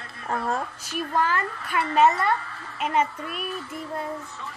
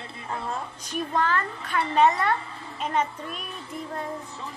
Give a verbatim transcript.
Uh-huh. Siwan, Carmela, and a three divas